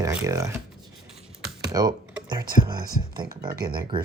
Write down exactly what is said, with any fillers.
And I get a, oh, every time I think about getting that Griffin